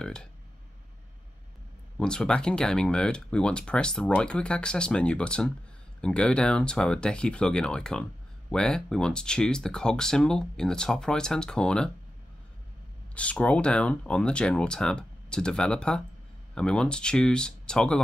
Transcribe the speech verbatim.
mode. Once we're back in gaming mode, we want to press the right quick access menu button and go down to our Decky plugin icon, where we want to choose the cog symbol in the top right hand corner, scroll down on the General tab to Developer, and we want to choose Toggle